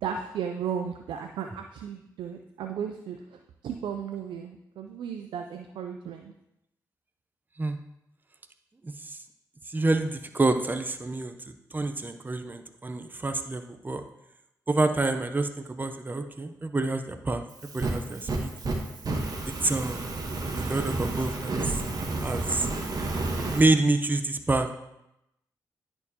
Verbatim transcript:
that fear wrong that I can actually do it. I'm going to keep on moving. Some people use that encouragement. Hmm. It's it's usually difficult, at least for me, oh, to turn it to encouragement on a fast level. But over time, I just think about it that okay, everybody has their path, everybody has their speed. It's um the Lord of above has, has made me choose this path.